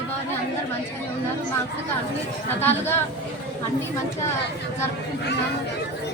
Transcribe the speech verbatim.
వారి అందరూ మంచిగానే ఉన్నారు. మాకు అన్ని రకాలుగా అన్నీ మంచిగా జరుపుకుంటున్నాము.